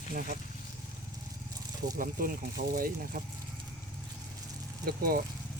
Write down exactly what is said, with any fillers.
นะครับโขกลำต้นของเขาไว้นะครับแล้วก็